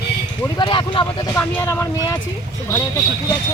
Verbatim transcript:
পরিবারে এখন আপাতত আমি আর আমার মেয়ে আছি, ঘরে একটা কুকুর আছে।